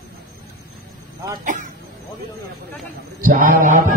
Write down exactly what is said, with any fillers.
चार आठ